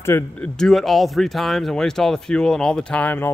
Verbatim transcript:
to do it all three times and waste all the fuel and all the time and all